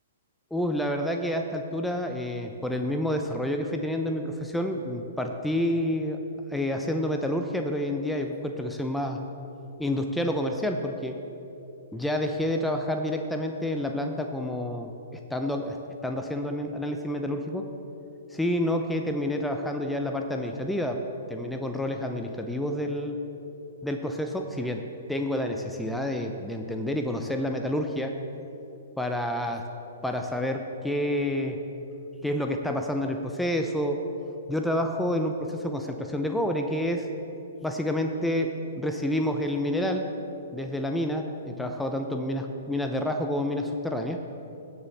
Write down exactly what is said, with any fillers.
Uh, la verdad que a esta altura, eh, por el mismo desarrollo que fui teniendo en mi profesión, partí eh, haciendo metalurgia, pero hoy en día yo encuentro que soy más industrial o comercial, porque ya dejé de trabajar directamente en la planta como estando, estando haciendo análisis metalúrgico, sino que terminé trabajando ya en la parte administrativa. Terminé con roles administrativos del, del proceso, si bien tengo la necesidad de, de entender y conocer la metalurgia para, para saber qué, qué es lo que está pasando en el proceso. Yo trabajo en un proceso de concentración de cobre, que es básicamente recibimos el mineral desde la mina. He trabajado tanto en minas, minas de rajo como en minas subterráneas,